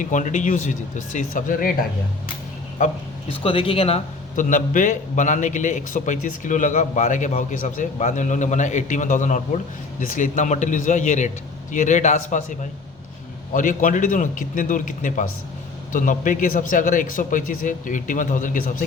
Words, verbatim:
Quantity use हुई थी तो इससे हिसाब से रेट आ गया। अब इसको देखिएगा ना तो नब्बे बनाने के लिए एक सौ पैंतीस किलो लगा बारह के भाव के हिसाब से। बाद में उन लोगों ने बनाया एट्टी वन थाउजेंड आउटपुट, जिसके लिए इतना मटेरियल यूज़ हुआ, ये रेट तो ये रेट आसपास है भाई। और ये क्वांटिटी दोनों कितने दूर कितने पास, तो नब्बे के हिसाब से अगर एक सौ पैंतीस है तो एट्टी वन थाउजेंड के हिसाब से